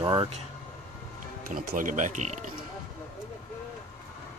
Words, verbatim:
Dark. Gonna plug it back in.